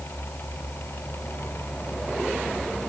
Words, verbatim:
(no speech)